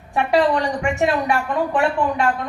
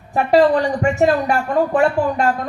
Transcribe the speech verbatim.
சட்ட ஒழுங்கு பிரச்சனை உண்டாக்கணும், குழப்பம் உண்டாக்கணும்.